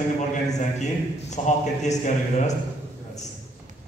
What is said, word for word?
borganingizdan keyin sahohatga teskari yurasiz.